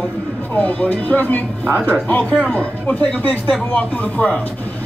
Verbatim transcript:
Oh, but you trust me? I trust you. On camera. We'll take a big step and walk through the crowd.